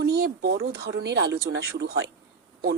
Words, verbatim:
নিয়ে বড় ধরনের আলোচনা শুরু হয়।